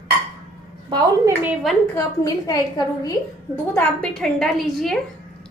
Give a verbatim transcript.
Bowl में मैं one cup milk add करूंगी। दूध आप भी ठंडा लीजिए।